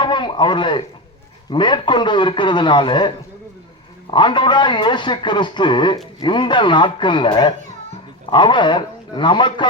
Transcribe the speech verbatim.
அவர்களை மேற்கொண்டு இருக்கிறதுனால ஆண்டவராய் இயேசு கிறிஸ்து இந்த நாட்கள்ல அவர் நமக்கு